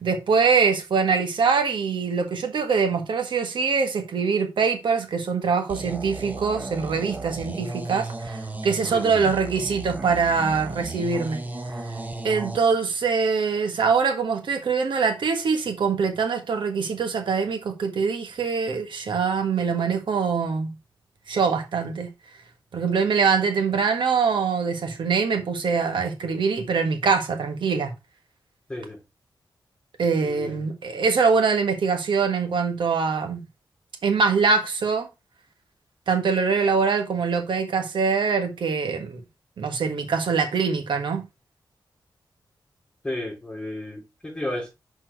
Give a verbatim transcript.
Después fue a analizar y lo que yo tengo que demostrar sí o sí es escribir papers, que son trabajos científicos en revistas científicas, que ese es otro de los requisitos para recibirme. Entonces, ahora como estoy escribiendo la tesis y completando estos requisitos académicos que te dije, ya me lo manejo yo bastante. Por ejemplo, hoy me levanté temprano, desayuné y me puse a escribir, y- pero en mi casa, tranquila. Sí, sí. Eh, Eh, Eso es lo bueno de la investigación en cuanto a... Es más laxo, tanto el horario laboral como lo que hay que hacer, que, no sé, en mi caso en la clínica, ¿no? sí, eh, ¿qué te iba a decir?